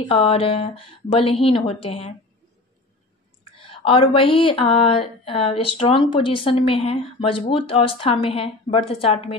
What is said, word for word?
और बलहीन होते हैं, और वही स्ट्रॉन्ग पोजीशन में है, मजबूत अवस्था में है बर्थ चार्ट में